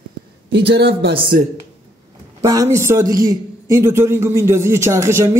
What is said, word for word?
این طرف بسته. به همین سادگی این دوتا رینگو میندازه، یه چرخش هم